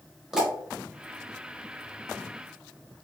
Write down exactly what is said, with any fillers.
(no speech)